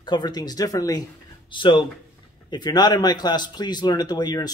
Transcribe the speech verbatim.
cover things differently. So if you're not in my class, please learn it the way you're instructed.